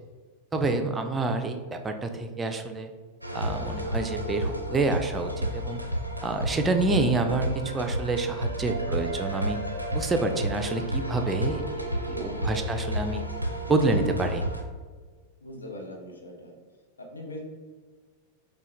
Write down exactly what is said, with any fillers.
তবে আমার এই ব্যাপারটা থেকে আসলে আ মনে হয় যে বের হয়ে আসা উচিত এবং আ সেটা নিয়েই আমার কিছু আসলে সাহায্যের প্রয়োজন। আমি বুঝতে পারছি না আসলে কিভাবে এই অভ্যাসটা আসলে আমি বদলে নিতে পারি। বুঝতে পারলাম বিষয়টা। আপনি বেশ